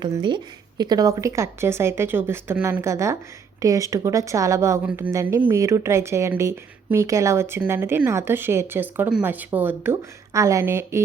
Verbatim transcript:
ఉంటుంది. ఇక్కడ ఒకటి కట్ చేసి అయితే చూపిస్తున్నాను కదా, టేస్ట్ కూడా చాలా బాగుంటుందండి. మీరు ట్రై చేయండి. మీకు ఎలా వచ్చిందనేది నాతో షేర్ చేసుకోవడం మర్చిపోవద్దు. అలానే ఈ